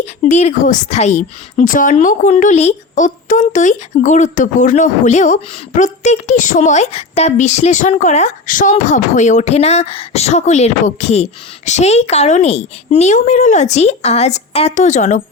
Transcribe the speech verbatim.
দীর্ঘস্থায়ী। জন্মকুণ্ডলী অত্যন্তই গুরুত্বপূর্ণ হলেও প্রত্যেকটি সময় তা বিশ্লেষণ করা সম্ভব হয়ে ওঠে না সকলের পক্ষে। সেই কারণেই নিউমেরোলজি আজ এত জনপ্রিয়।